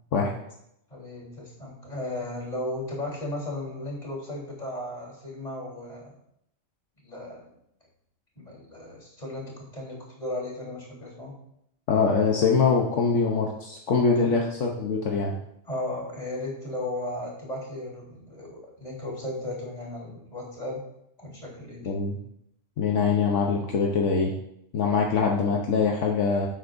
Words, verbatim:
واحد. حبيبي تسلم. آه لو تبعت لي مثلا لينك الويب سايت بتاع سيجما و ال- الستور اللي انت كنت التاني اللي كنت بتدور عليه تاني، مش فاكر اسمه. اه سيجما وكومبي ومورتس. كومبي ده اللي هيخسر الكمبيوتر يعني. اه يا ريت لو تبعت لي لينك الويب سايت بتاعتهم يعني على الواتساب، كنت شاكر ليك. من عيني يا معلم، كده كده ايه، انا معاك لحد ما هتلاقي حاجة